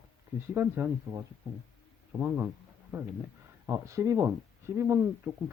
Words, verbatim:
그 시간 제한이 있어가지고 조만간 풀어야겠네. 아 십이 번 십이 번 조금